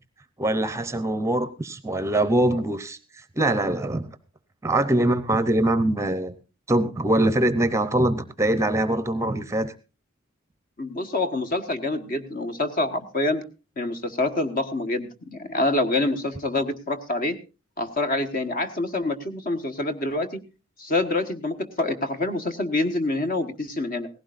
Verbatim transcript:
ولا حسن ومرقص ولا بومبوس؟ لا لا لا لا. عادل إمام، عادل إمام آه، توب. ولا فرقة ناجي عطا الله أنت كنت قايل لي عليها برضه المرة اللي فاتت. بص، هو كان مسلسل جامد جدا، ومسلسل حرفيا من المسلسلات الضخمه جدا. يعني انا لو جالي المسلسل ده وجيت اتفرجت عليه هتفرج عليه تاني، عكس مثلا ما تشوف مثلا مسلسلات دلوقتي. مسلسلات دلوقتي انت ممكن تفرج، انت حرفيا المسلسل بينزل من هنا وبيتنسي من هنا.